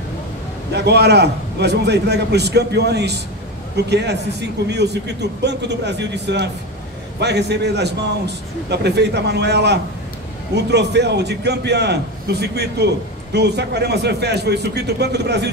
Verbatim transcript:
E agora nós vamos à entrega para os campeões do Q S cinco mil, Circuito Banco do Brasil de Surf. Vai receber das mãos da prefeita Manuela o troféu de campeã do circuito do Saquarema Surf Festival, o Circuito Banco do Brasil